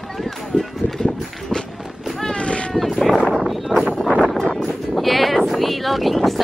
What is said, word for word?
Yes, vlogging.